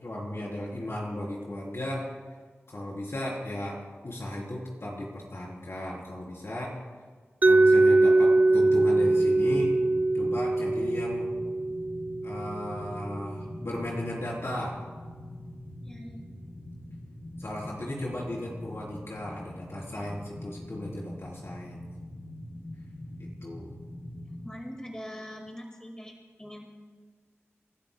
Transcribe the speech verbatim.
suami adalah imam bagi keluarga, kalau bisa ya usaha itu tetap dipertahankan. Kalau bisa, kalau misalnya dapat keuntungan dari sini, coba jadi yang uh, bermain dengan data. Salah satunya coba di Purwadika, ada data science, itu situ belajar data science. Itu. Kemarin ada minat sih kayak pengen